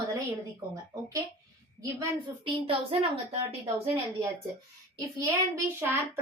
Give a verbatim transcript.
முதல்ல எழுதிக்கோங்க. Okay, given fifteen thousand அவங்க thirty thousand எழுதியாச்சு. if A and B share